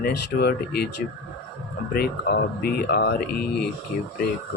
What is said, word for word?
Next word is break. uh, B R E A K, break.